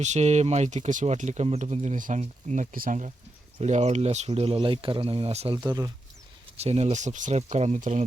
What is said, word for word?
विषयी माहिती कशी वाटली कमेंटमध्ये सांग नक्की सांगा. व्हिडिओ आवडल्यास व्हिडिओला लाईक करा, नवीन असाल तर चॅनलला सबस्क्राईब करा मित्रांनो.